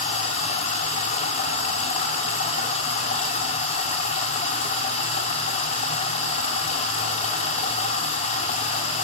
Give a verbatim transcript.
(no speech)